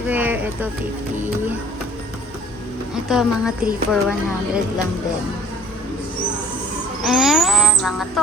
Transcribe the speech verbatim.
Where ito fifty. Ito mga three for one hundred lang din. And mga to.